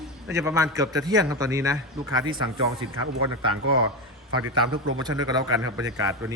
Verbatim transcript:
น่าจะประมาณเกือบจะเที่ยงครับตอนนี้นะลูกค้าที่สั่งจองสินค้าอุปกรณ์ต่างๆก็ฝากติดตามทุกโปรโมชั่นด้วยกันแล้วกันครับบรรยากาศวันนี้